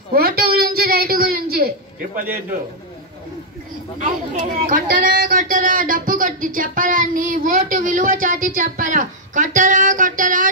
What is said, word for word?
vote గురించి రైతు గురించి కొట్టరా కొట్టరా డప్పు కొట్టి చెప్పరా నీ ఓటు విలువ చాటి చెప్పరా కొట్టరా కొట్టరా